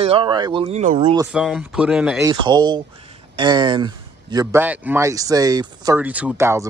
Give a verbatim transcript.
all right, well, you know, rule of thumb, put it in the eighth hole, and your back might save thirty-two thousand